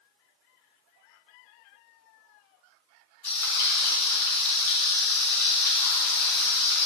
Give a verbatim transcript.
(no speech)